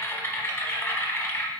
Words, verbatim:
(no speech)